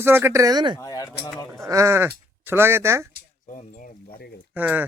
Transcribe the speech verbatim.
ಸಲ ಕಟ್ಟಿರಿ ಅದನ್ನ ಹಾಂ ಚಲೋ ಆಗೈತೆ ಹಾಂ